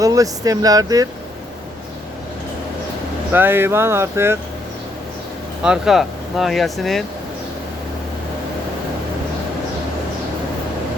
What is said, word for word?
Akıllı sistemlerdir. Və heyvan artıq arka nahiyəsinin